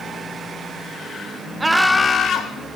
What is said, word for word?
(no speech)